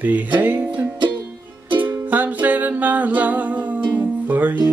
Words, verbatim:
behaving. I'm saving my love for you.